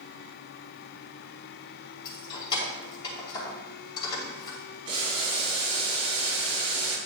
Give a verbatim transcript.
(no speech)